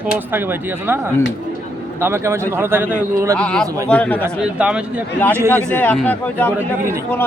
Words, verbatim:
সহজ থাকে ভাই, ঠিক আছে না? দামে কেমন যদি ভালো থাকে তো ওগুলো বিক্রি হচ্ছে ভাই। দামে যদি একটু বেশি হয়ে গেছে আপনার ওই দাম বিক্রি নেই।